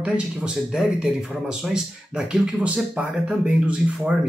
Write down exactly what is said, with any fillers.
importante é que você deve ter informações daquilo que você paga também, dos informes.